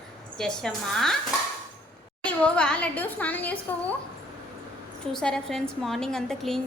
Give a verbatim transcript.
జషమ్మా ova laddu స్నానం చేసుకోవు. చూసారా friends, morning అంతా క్లీన్